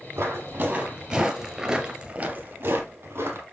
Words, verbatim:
(no speech)